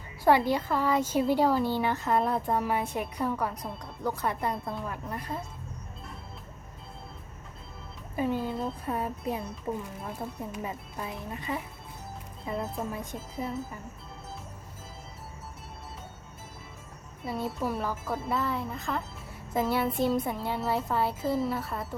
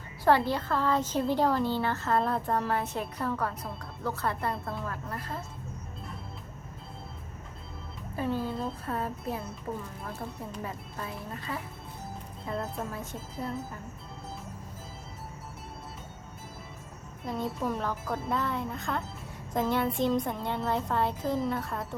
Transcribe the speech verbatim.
สวัสดีค่ะคลิปวิดีโอนี้นะคะเราจะมาเช็คเครื่องก่อนส่งกับลูกค้าต่างจังหวัดนะคะตอนนี้ลูกค้าเปลี่ยนปุ่มแล้วก็เปลี่ยนแบตไปนะคะเดี๋ยวเราจะมาเช็คเครื่องกันตอนนี้ปุ่มล็อกกดได้นะคะสัญญาณซิมสัญญาณ Wi-Fi ขึ้นนะคะ